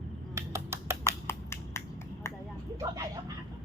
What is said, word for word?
เข้าใจยังเข้าใจแล้วค่ะ